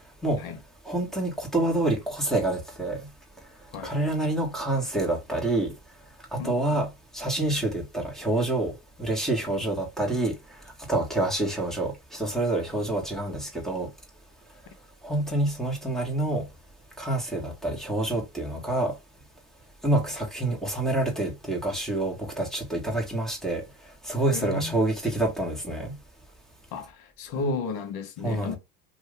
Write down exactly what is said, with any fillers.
もう、はい、本当に言葉通り個性が出てて、はい、彼らなりの感性だったり、あとは写真集で言ったら表情、嬉しい表情だったり、あとは険しい表情、人それぞれ表情は違うんですけど、本当にその人なりの感性だったり表情っていうのがうまく作品に収められてっていう画集を僕たちちょっといただきまして、すごいそれが衝撃的だったんですね。あ、そうなんですね。そうなんです。